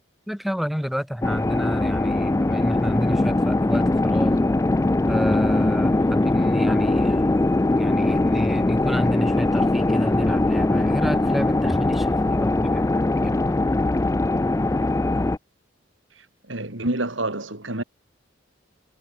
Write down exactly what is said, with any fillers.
لك يا إبراهيم، دلوقتي إحنا عندنا يعني بما إن إحنا عندنا شوية ف- وقت فراغ، فحابين يعني يعني إن إن يكون عندنا شوية ترفيه كده، نلعب لعبة. إيه رأيك في لعبة تخمين الشخصيات اللي كانت قبل كده؟ آه، جميلة خالص وكمان